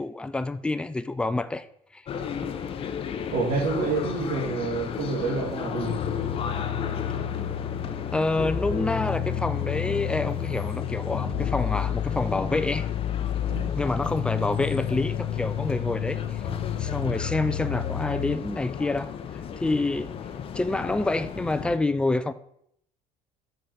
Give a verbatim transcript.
vụ an toàn thông tin ấy, dịch vụ bảo mật đấy. Ờ, nôm na là cái phòng đấy, ê, ông cứ hiểu nó kiểu một cái phòng à, một cái phòng bảo vệ ấy. Nhưng mà nó không phải bảo vệ vật lý theo kiểu có người ngồi đấy xong rồi xem xem là có ai đến này kia đâu. Thì trên mạng nó cũng vậy, nhưng mà thay vì ngồi ở phòng